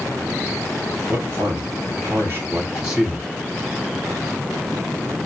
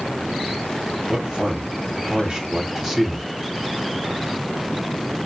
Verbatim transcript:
What fun! How I should like to see him.